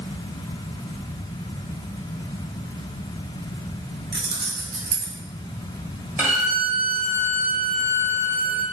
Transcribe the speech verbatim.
(no speech)